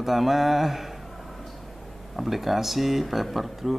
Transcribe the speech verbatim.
Pertama, aplikasi Paper Group